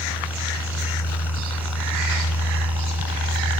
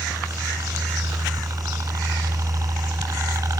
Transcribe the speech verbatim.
(no speech)